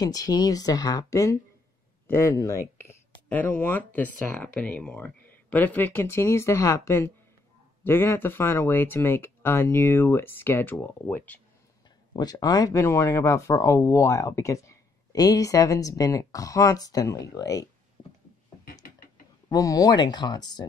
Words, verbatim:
continues to happen, then, like, I don't want this to happen anymore. But if it continues to happen, they're going to have to find a way to make a new schedule, which which I've been wondering about for a while, because eighty-seven's been constantly late. Well, more than constant.